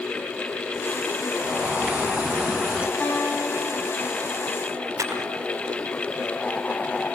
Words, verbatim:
(no speech)